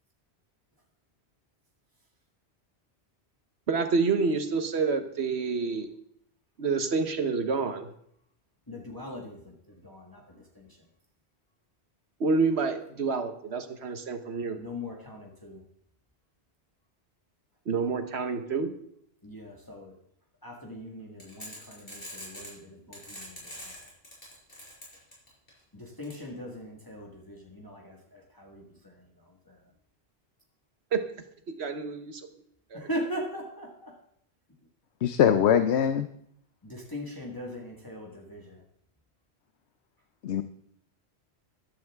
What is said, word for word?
But after the union, you still say that the the distinction is gone. The duality is, is gone, not the distinction. What do you mean by duality? That's what I'm trying to understand from you. No more counting two. No more counting two? Yeah, so after the union is one incarnation of the word that is both unions. Distinction doesn't entail division, you know, like as, as Kyrie was saying, you know what I'm saying? I knew you so. You said what again? Distinction doesn't entail division. You